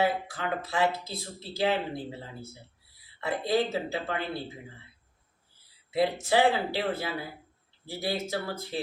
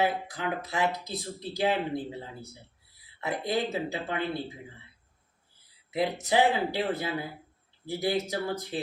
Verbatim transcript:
खंड फाक की सूखी क्या है नहीं मिलानी से, और एक घंटे पानी नहीं पीना है। फिर छः घंटे हो जाना है, जिसे एक चम्मच